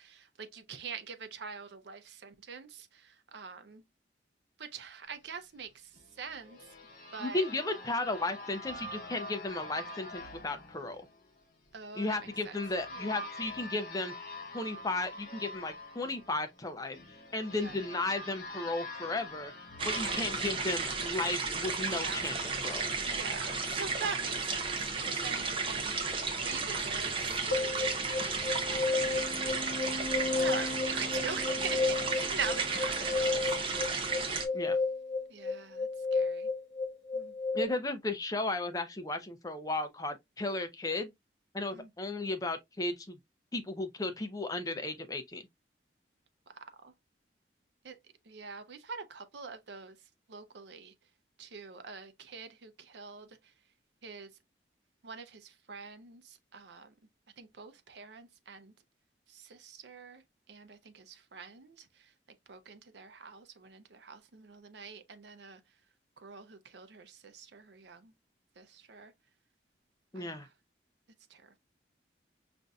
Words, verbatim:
like you can't give a child a life sentence, um, which I guess makes sense. But... You can give a child a life sentence, you just can't give them a life sentence without parole. Oh, you have to give sense. them the, you have, so you can give them twenty-five, you can give them like twenty-five to life, and then okay. deny them parole forever, but you can't give them life with no chance of parole. So that's yeah. Yeah, that's scary. Yeah, because there's this show I was actually watching for a while called Killer Kids, and it was only about kids who, people who killed people under the age of eighteen. Wow. It, yeah, we've had a couple of those locally too. A kid who killed his one of his friends, um, I think both parents and sister, and I think his friend, like broke into their house or went into their house in the middle of the night, and then a girl who killed her sister, her young sister. Yeah. It's terrible.